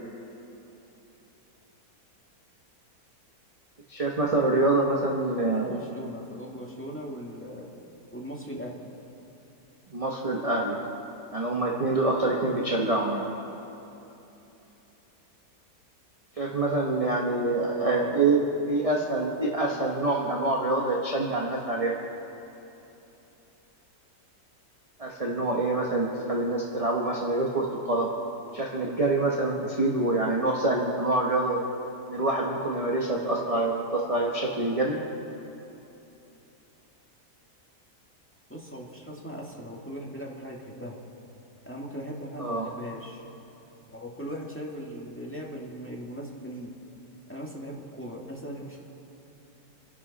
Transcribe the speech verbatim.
شايف مثلا الرياضة مثلا. برشلونة هتقول برشلونة وال... والمصري الأهلي. مصر الأهلي، يعني هما الاتنين دول أكتر اتنين بتشجعهم يعني. شايف مثلا يعني يعني إيه إيه أسهل إيه أسهل نوع من أنواع الرياضة يتشجع الناس عليها؟ أسهل نوع إيه مثلا تخلي الناس تلعبوا مثلا رياضة كرة القدم؟ شايف إن الجري مثلا مفيد ويعني نوع سهل من أنواع الرياضة الواحد ممكن يمارسها تأثر عليه تأثر عليه بشكل إيجابي؟ بص هو مفيش حاجة اسمها أسهل، هو كل واحد بيلعب حاجة بيحبها. أنا ممكن أحب حاجة ما آه بحبهاش. هو كل واحد شايف اللعبة المناسب بالنسبة. أنا مثلا بحب الكورة، الناس ما بتحبش